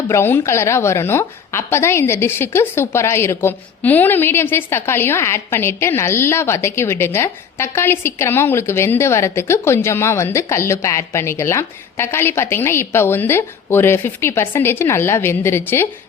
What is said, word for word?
Brown கலராக வரணும். அப்போ தான் இந்த டிஷ்ஷுக்கு சூப்பராக இருக்கும். மூணு மீடியம் சைஸ் தக்காளியும் ஆட் பண்ணிவிட்டு நல்லா வதக்கி விடுங்க. தக்காளி சீக்கிரமாக உங்களுக்கு வெந்து வரத்துக்கு கொஞ்சமாக வந்து கல்லுப்பு ஆட் பண்ணிக்கலாம். தக்காளி பார்த்தீங்கன்னா இப்போ வந்து ஒரு ஃபிஃப்டி பர்சன்டேஜ் நல்லா வெந்துருச்சு.